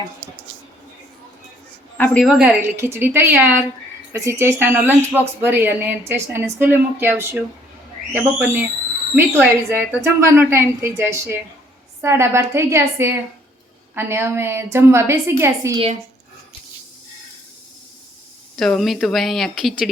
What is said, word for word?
આપણી વઘારેલી ખીચડી તૈયાર. પછી ચેષ્ટાનો લંચ બોક્સ ભરી અને ચેષ્ટાને સ્કૂલે મૂકી આવશું. કે બપોરને મીઠું આવી જાય તો જમવાનો ટાઈમ થઈ જશે. સાડા બાર થઈ ગયા છે અને અમે જમવા બેસી ગયા છીએ. તો મીતુભાઈ અહીંયા ખીચડી